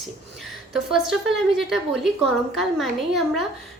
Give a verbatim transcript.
তো first of all আমি যেটা বলি, গরমকাল মানেই আমরা